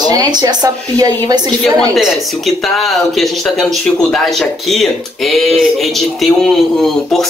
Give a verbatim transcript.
Gente, essa pia aí vai ser o que diferente. O que acontece? O que, tá, o que a gente tá tendo dificuldade aqui é, é de ter um, um porcentagem